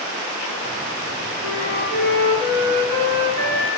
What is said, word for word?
(no speech)